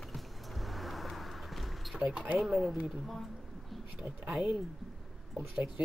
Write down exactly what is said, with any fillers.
Steigt ein, meine Lieben. Steigt ein. Warum steigst du